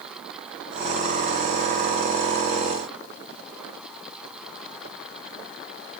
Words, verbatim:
(no speech)